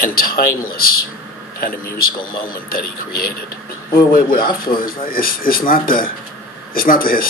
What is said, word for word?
and timeless kind of musical moment that he created. Well, what, what I feel is like it's it's not the it's not the his